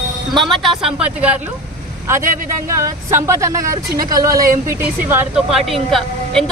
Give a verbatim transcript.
మమతా సంపత్ గారు, అదేవిధంగా సంపత్ అన్న గారు చిన్న కల్వాల ఎంపీటీసీ, వారితో పాటు ఇంకా ఎంతో